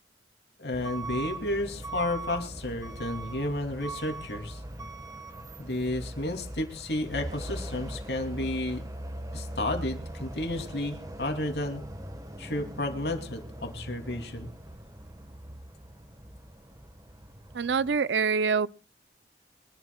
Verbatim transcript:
and behaviors far faster than human researchers. This means deep sea ecosystems can be studied continuously rather than through fragmented observation. Another area